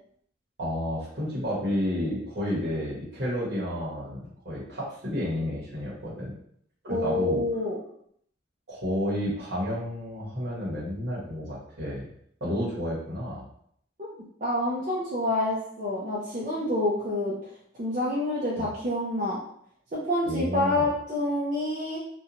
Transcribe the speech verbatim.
아, 스폰지밥이 거의 내 니켈로디언 거의 탑쓰리 애니메이션이었거든. 그래서 나도 오, 거의 방영하면은 맨날 본 것 같아. 아, 너도 좋아했구나. 나 엄청 좋아했어. 나 지금도 그 등장인물들 다 기억나. 오, 스폰지밥, 뚱이,